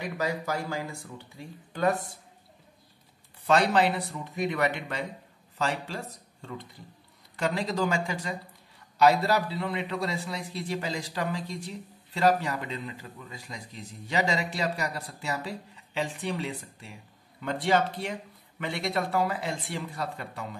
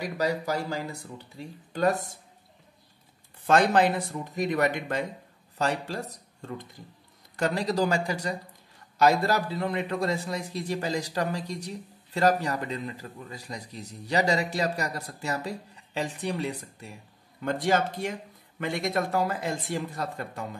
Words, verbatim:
divided by five minus root three plus five minus root three divided by five plus root three। करने के दो methods है, either आप denominator को rationalise कीजिए, पहले इस टर्म में कीजिए, फिर आप यहाँ पे डिनोमिनेटर को रैशनलाइज कीजिए, या डायरेक्टली आप क्या कर सकते हैं, यहाँ पे एलसीएम ले सकते हैं। मर्जी आपकी है, मैं लेके चलता हूँ, मैं एलसीएम के साथ करता हूँ। मैं